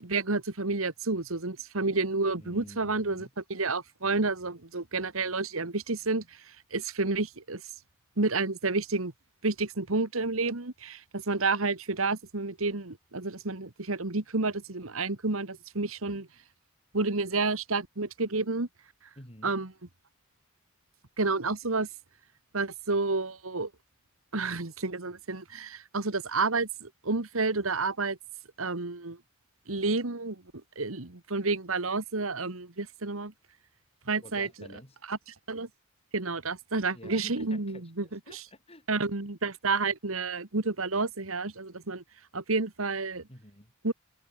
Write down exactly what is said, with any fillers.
wer gehört zur Familie dazu? So, sind Familien nur blutsverwandt oder sind Familie auch Freunde, also so generell Leute, die einem wichtig sind, ist für mich ist mit eines der wichtigen, wichtigsten Punkte im Leben, dass man da halt für da ist, dass man mit denen, also dass man sich halt um die kümmert, dass sie um einen kümmern, das ist für mich schon, wurde mir sehr stark mitgegeben. Mhm. Ähm, genau, und auch sowas, was so, das klingt ja so ein bisschen, auch so das Arbeitsumfeld oder Arbeitsleben, ähm, von wegen Balance, ähm, wie heißt das denn nochmal? Freizeit, Arbeitsbalance. Genau das, da danke schön. ähm, dass da halt eine gute Balance herrscht, also dass man auf jeden Fall mhm. gut